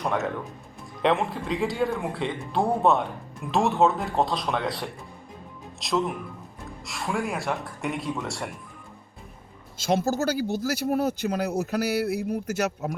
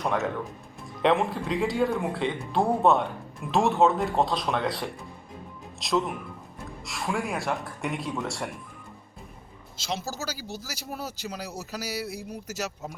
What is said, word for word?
শোনা গেল। এমনকি ব্রিগেডিয়ারের মুখে দুবার দু ধরনের কথা শোনা গেছে। চলুন শুনে নেওয়া যাক তিনি কি বলেছেন। সম্পর্কটা কি বদলেছে মনে হচ্ছে, মানে ওইখানে এই মুহূর্তে যা আমরা